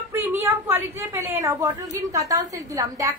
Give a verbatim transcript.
Premium কোয়ালিটিতে পেলে নাও, bottle green কাতান সিল্ক দিলাম। দেখ